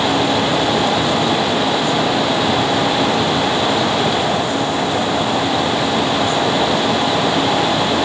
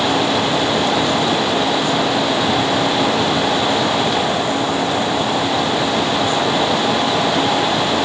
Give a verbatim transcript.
(no speech)